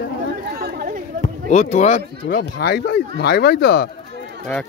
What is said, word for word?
ও তোরা তোরা ভাই ভাই ভাই ভাই তো এক